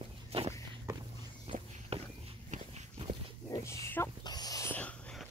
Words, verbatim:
There's shops.